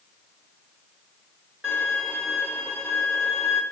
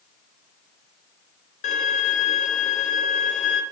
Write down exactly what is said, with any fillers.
(no speech)